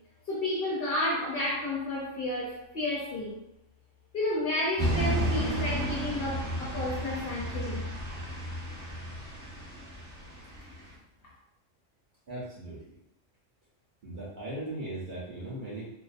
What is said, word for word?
So people guard that comfort fierce, fiercely. You know, marriage then feels like giving up a personal sanctuary. Absolutely. The irony is that, you know, many